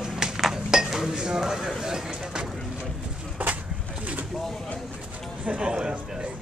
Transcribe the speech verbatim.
Always does.